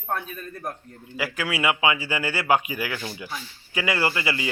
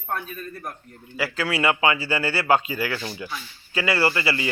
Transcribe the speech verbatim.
ਪੰਜ ਦਿਨ ਇਹਦੇ ਬਾਕੀ ਹੈ ਵੀਰੇ। ਇੱਕ ਮਹੀਨਾ ਪੰਜ ਦਿਨ ਇਹਦੇ ਬਾਕੀ ਰਹਿ ਗਏ ਸੂਣ ਚ। ਕਿੰਨੇ ਕੁ ਦੁੱਧ ਤੇ ਚੱਲੀ